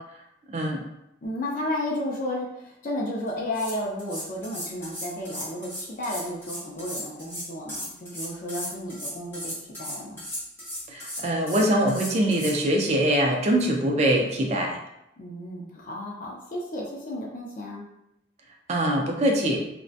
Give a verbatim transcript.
嗯。嗯，那它万一就是说真的就是说 A I 要如果说这么智能，在未来如果替代了就是说很多人的工作呢，就比如说要是你的工作被替代了呢？呃，我想我会尽力的学习 A I，争取不被替代。嗯，好好好，谢谢谢谢你的分享。啊，不客气。